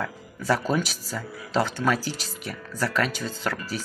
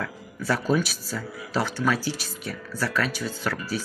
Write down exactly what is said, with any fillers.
закончится, то автоматически заканчивается срок действия.